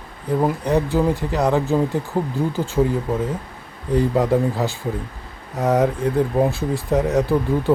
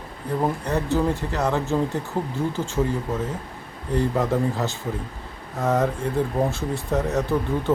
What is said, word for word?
এবং এক জমি থেকে আরেক জমিতে খুব দ্রুত ছড়িয়ে পড়ে এই বাদামি ঘাসফড়িং। আর এদের বংশবিস্তার এত দ্রুত